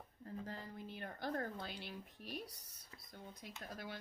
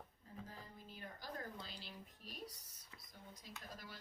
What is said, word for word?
And then we need our other lining piece. So we'll take the other one